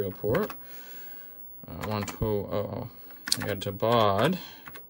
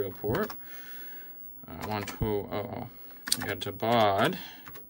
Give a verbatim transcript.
port. Uh, one two oh. I get to baud.